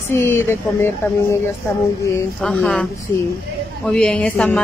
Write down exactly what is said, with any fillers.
Sí, de comer también ella está muy bien comiendo. Ajá. Sí. Muy bien, esa sí.